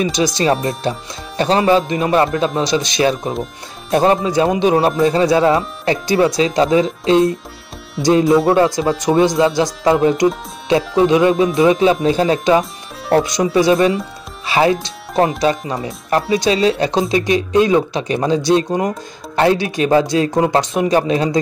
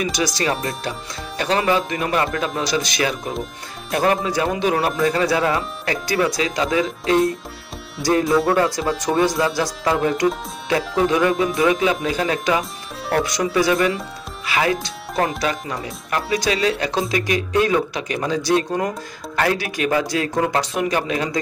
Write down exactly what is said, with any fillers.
Interesting আপডেটটা। এখন আমরা দুই নম্বর আপডেট আপনাদের সাথে শেয়ার করব। এখন আপনি যেমন ধরুন আপনার এখানে যারা অ্যাক্টিভ আছে তাদের এই যে লোগোটা আছে বা ছবি আছে জাস্ট তার উপর একটু ট্যাপ করে ধরে রাখবেন। ধরে রাখলে আপনি এখানে একটা অপশন পেয়ে যাবেন হাইড কন্ট্যাক্ট নামে। আপনি চাইলে এখন থেকে এই লোকটাকে মানে যে কোনো আইডিকে বা যে কোনো পার্সনকে আপনি এখান থেকে